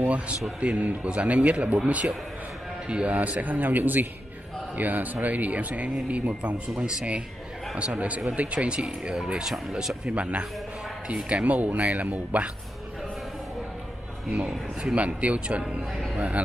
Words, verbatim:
Mua số tiền của giá niêm yết là bốn mươi triệu thì uh, sẽ khác nhau những gì? Thì uh, sau đây thì em sẽ đi một vòng xung quanh xe và sau đấy sẽ phân tích cho anh chị uh, để chọn lựa chọn phiên bản nào. Thì cái màu này là màu bạc, màu phiên bản tiêu chuẩn và